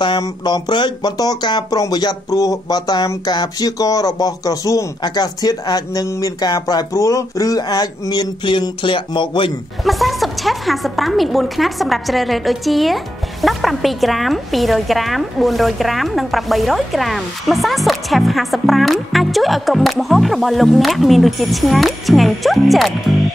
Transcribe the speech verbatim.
ตามดอมเปรย์บรรทอการปรองประหยัดปลัวบาตามการพิจารณาระบบกระทรวงอากาศเทียดอาจหนึ่งมีการปลายปลัวหรืออาจมีเพลียงเทะหมอกวิ่งมาสร้างสุกเชฟหาสปรัมมีบุญขนาดสำหรับเจริญโดยเจี๊ยดับปรัมปีกรัมปีโรยกรัมบุญโรยกรัมหนึ่งปรับใบร้อยกรัมมาสร้างสุกเชฟหาสปรัมอาจช่วยเอากรบหมกมะฮบระบอลลูกเนี้ยมีดูจิตเชียงเชียงจุดเจิด